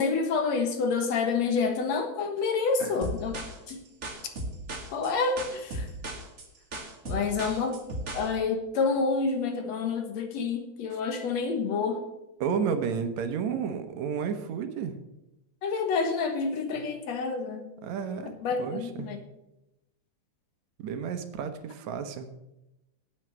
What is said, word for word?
sempre falo isso quando eu saio da minha dieta. Não, eu mereço. Eu... Qual é? Mas é uma... Ai, tão longe o McDonald's daqui que eu acho que eu nem vou. Ô, meu bem, pede um, um iFood. É verdade, né? Pedi pra entregar em casa. É, Bacana, poxa. né? Bem mais prático e fácil.